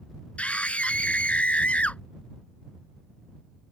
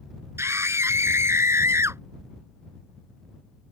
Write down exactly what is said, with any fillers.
(no speech)